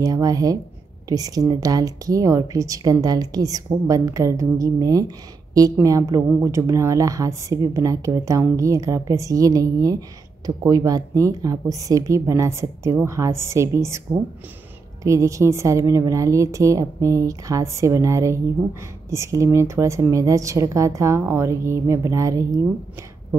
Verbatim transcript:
दिया हुआ है। तो इसके अंदर डाल के और फिर चिकन डाल के इसको बंद कर दूंगी मैं। एक मैं आप लोगों को जुबना वाला हाथ से भी बना के बताऊंगी। अगर आपके पास ये नहीं है तो कोई बात नहीं, आप उससे भी बना सकते हो, हाथ से भी इसको। तो ये देखिए ये सारे मैंने बना लिए थे। अब मैं एक हाथ से बना रही हूँ, जिसके लिए मैंने थोड़ा सा मैदा छिड़का था और ये मैं बना रही हूँ।